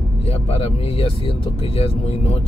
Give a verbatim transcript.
Ya para mí ya siento que ya es muy noche.